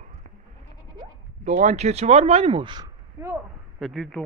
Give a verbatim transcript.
Doğan keçi var mı Aynimuş? Yok. Dedi doğan.